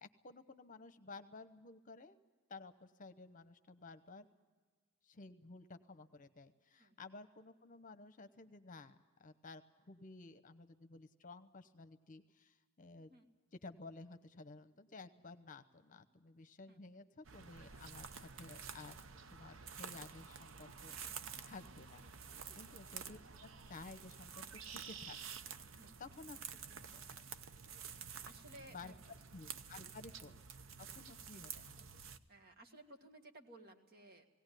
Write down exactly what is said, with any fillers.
এক কোনো, কোনো মানুষ বারবার ভুল করে, তার অপর সাইডের মানুষটা বারবার সেই ভুলটা ক্ষমা করে দেয়। হুম। আবার কোনো, কোনো মানুষ আছে যে না আ তার খুবই আমরা যদি বলি স্ট্রং পার্সোনালিটি এ হুম। যেটা বলে হয়তো সাধারণত যে একবার না তো না। তুমি বিশ্বাস হুম। ভেঙেছ, তুমি আমার সাথে আর তোমার সেই আগের সম্পর্ক থাকবে না। কিন্তু যদি তারা চায় যে সম্পর্ক টিকে থাক, হুম। তখন আপনি কি করবেন? আসলে অ্যা বারবার ভুল, বারবারই ভুল। তখন আপনি কি জি। করেন? অ্যা আসলে প্রথম এ যেটা বললাম যে